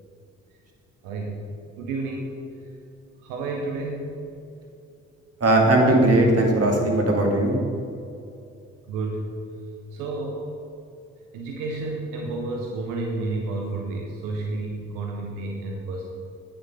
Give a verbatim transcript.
Hi, good evening. How are you today? Uh, I'm doing great. Thanks for asking. What about you? Good. So, education empowers women in many powerful ways, socially, economically, and personally.